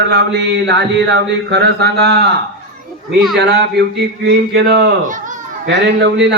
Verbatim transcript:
लावली, लाली लावली, खरं सांगा. मी त्याला ब्युटी क्वीन केलं, फेअर अँड लवली